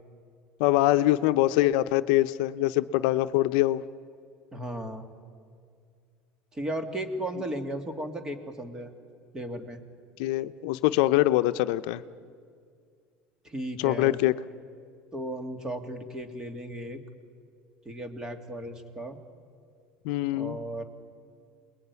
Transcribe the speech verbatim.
आवाज भी उसमें बहुत सही आता है, तेज से, जैसे पटाखा फोड़ दिया हो। हाँ ठीक है। और केक कौन सा लेंगे, उसको कौन सा केक पसंद है फ्लेवर में? कि उसको चॉकलेट बहुत अच्छा लगता है। ठीक है, चॉकलेट केक। तो हम चॉकलेट केक ले लेंगे एक। ठीक है, ब्लैक फॉरेस्ट का। हम्म। और